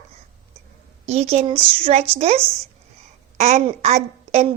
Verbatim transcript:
you can stretch this and add and